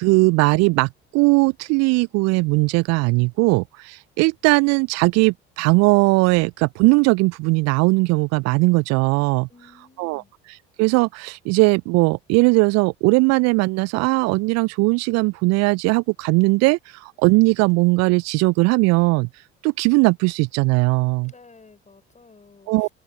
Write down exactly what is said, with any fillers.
그 말이 맞고 틀리고의 문제가 아니고 일단은 자기 방어의 그러니까 본능적인 부분이 나오는 경우가 많은 거죠. 어. 그래서 이제 뭐 예를 들어서 오랜만에 만나서 '아 언니랑 좋은 시간 보내야지.' 하고 갔는데 언니가 뭔가를 지적을 하면 또 기분 나쁠 수 있잖아요. 네 맞아요. 어.